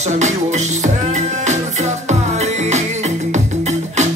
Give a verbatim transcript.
Miłość